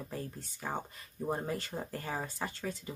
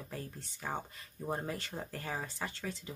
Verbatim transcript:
baby's scalp. You want to make sure that the hair is saturated with